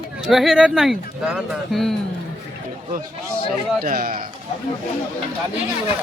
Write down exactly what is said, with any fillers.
वही रेट नहीं ना ना हम्म तो सेटा